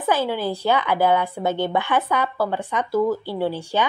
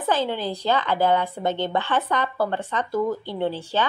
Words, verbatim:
Bahasa Indonesia adalah sebagai bahasa pemersatu Indonesia